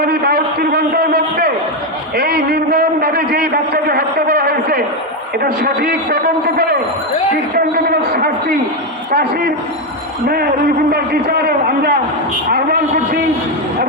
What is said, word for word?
বাহাত্তর ঘন্টার মধ্যে এই নির্মমভাবে যেই বাচ্চাকে হত্যা করা হয়েছে এটা সঠিক তদন্ত করে দৃষ্টান্তমূলক শাস্তি ফাঁসির বিচারের আমরা আহ্বান করছি।